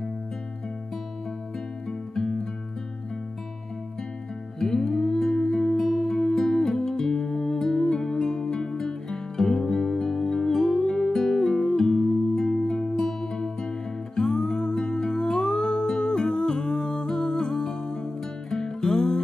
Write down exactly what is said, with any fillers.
(no speech)